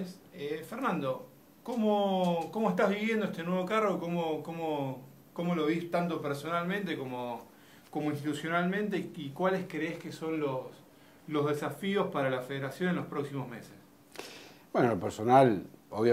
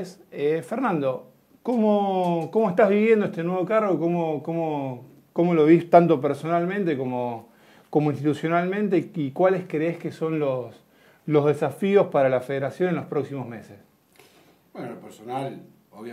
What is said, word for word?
Eh, Fernando, ¿cómo, ¿cómo estás viviendo este nuevo cargo? ¿Cómo, cómo, cómo lo vís tanto personalmente como, como institucionalmente? ¿Y cuáles crees que son los, los desafíos para la Federación en los próximos meses? Bueno, en lo personal,